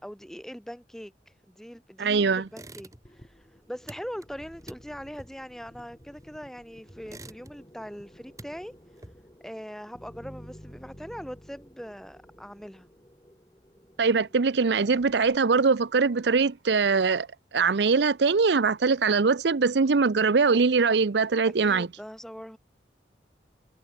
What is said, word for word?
او دقيق البانكيك، دي دقيقة ايوه. البانكيك. بس حلوة الطريقة اللي انت قلتي عليها دي، يعني انا كده كده يعني في, في اليوم اللي بتاع الفري بتاعي آه هبقى اجربها، بس ابعتها لي على الواتساب آه اعملها. طيب هكتب لك المقادير بتاعتها برضو وافكرك بطريقة آه، عمايلها تاني، هبعتها لك على الواتساب، بس انتي ما تجربيها قولي لي رأيك بقى طلعت ايه اكيد معاكي. انا هصورها.